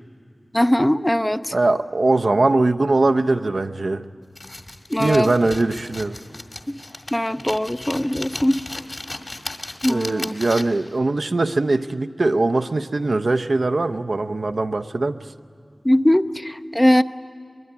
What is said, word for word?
Aha, evet. Ha, o zaman uygun olabilirdi bence. Değil mi? Ben Evet. öyle düşünüyorum. Evet, doğru söylüyorsun. Ee, Hmm. Yani onun dışında senin etkinlikte olmasını istediğin özel şeyler var mı? Bana bunlardan bahseder misin? Hı hı.